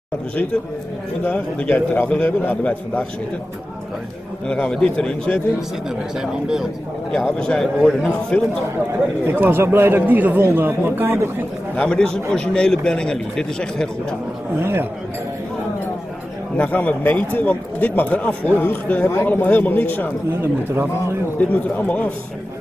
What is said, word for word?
Laten we zitten vandaag, omdat jij het eraf wil hebben, laten wij het vandaag zitten. En dan gaan we dit erin zetten. We zijn we in beeld. Ja, we, zijn, we worden nu gefilmd. Ik was al blij dat ik die gevonden had, maar kabel. Nou, maar dit is een originele Bellingally. Dit is echt heel goed. Nou ja. En dan gaan we meten, want dit mag eraf hoor, Huug. Daar hebben we allemaal helemaal niks aan. Nee, dat moet eraf. Dit moet er allemaal af.